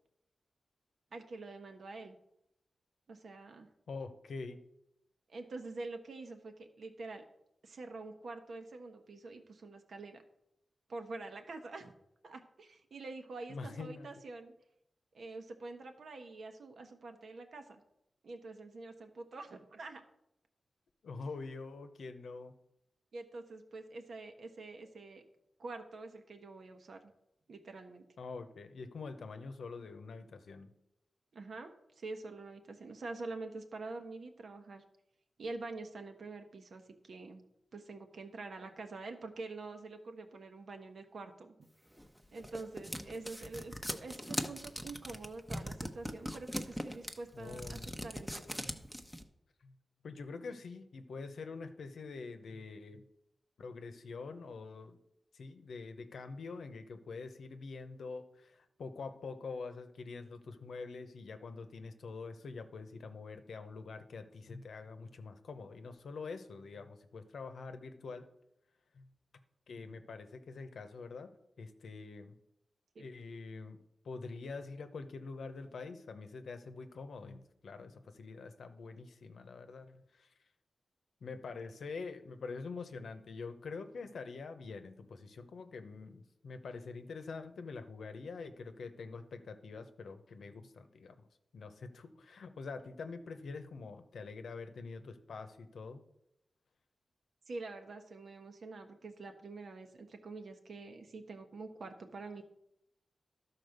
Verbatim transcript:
al que lo demandó a él. O sea, Ok. entonces él lo que hizo fue que literal cerró un cuarto del segundo piso y puso una escalera por fuera de la casa. Y le dijo, ahí está su Imagínate. habitación, eh, usted puede entrar por ahí a su, a su parte de la casa. Y entonces el señor se emputó. Obvio, ¿quién no? Y entonces, pues, ese, ese, ese cuarto es el que yo voy a usar, literalmente. Ah, ok. Y es como el tamaño solo de una habitación. Ajá, sí, es solo una habitación. O sea, solamente es para dormir y trabajar. Y el baño está en el primer piso, así que pues tengo que entrar a la casa de él porque él no se le ocurrió poner un baño en el cuarto. Entonces, eso es el, el, pu- es el punto incómodo de toda la situación, pero creo que estoy dispuesta a Oh. aceptar el reto. Pues yo creo que sí, y puede ser una especie de, de progresión o sí, de, de cambio en el que puedes ir viendo poco a poco vas adquiriendo tus muebles y ya cuando tienes todo esto ya puedes ir a moverte a un lugar que a ti se te haga mucho más cómodo. Y no solo eso, digamos, si puedes trabajar virtual, que me parece que es el caso, ¿verdad? Este, Sí. eh, podrías ir a cualquier lugar del país, a mí se te hace muy cómodo. Y, claro, esa facilidad está buenísima, la verdad. Me parece, me parece emocionante. Yo creo que estaría bien en tu posición, como que mm, me parecería interesante, me la jugaría y creo que tengo expectativas, pero que me gustan, digamos. No sé tú. O sea, ¿a ti también prefieres como te alegra haber tenido tu espacio y todo? Sí, la verdad estoy muy emocionada porque es la primera vez, entre comillas, que sí tengo como un cuarto para mí.